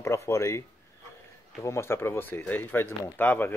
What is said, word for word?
Pra fora aí, eu vou mostrar pra vocês. Aí a gente vai desmontar, vai ver